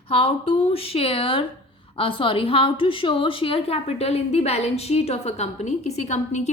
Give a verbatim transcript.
How to share uh, sorry how to show share capital in the balance sheet of a company. किसी company की